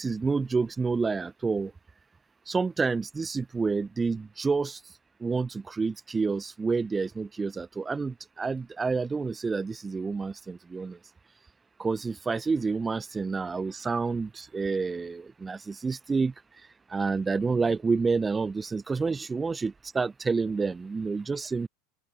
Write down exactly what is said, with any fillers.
is no jokes, no lie at all. Sometimes these people eh, they just want to create chaos where there is no chaos at all. And I, I, I don't want to say that this is a woman's thing, to be honest. Because if I say it's a woman's thing now, I will sound uh, narcissistic and I don't like women and all of those things. Because when she once you start telling them, you know, it just seems